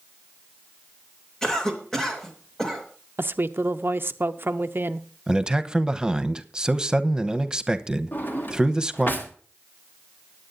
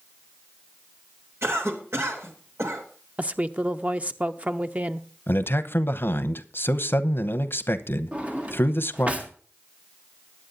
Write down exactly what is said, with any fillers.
A sweet little voice spoke from within. An attack from behind, so sudden and unexpected, threw the squad...